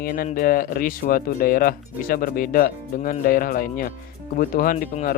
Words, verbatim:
Keinginan dari suatu daerah bisa berbeda dengan daerah lainnya. Kebutuhan dipengaruhi